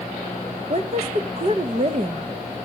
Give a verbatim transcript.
Where was the good living?